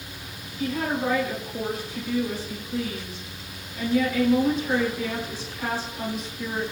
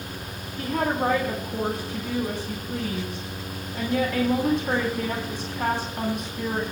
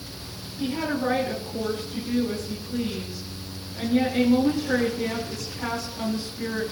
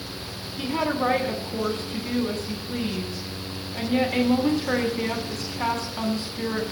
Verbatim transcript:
He had a right, of course, to do as he pleased, and yet a momentary death is cast on the spirit